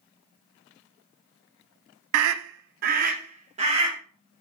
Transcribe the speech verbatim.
(no speech)